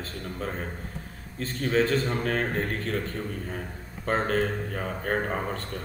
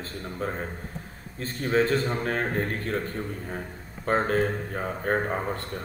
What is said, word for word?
ऐसे नंबर है। इसकी वेजेस हमने डेली की रखी हुई हैं पर डे या एट आवर्स के